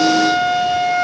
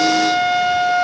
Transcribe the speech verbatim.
(no speech)